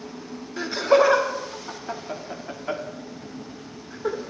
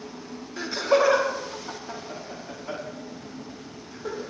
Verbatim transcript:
(no speech)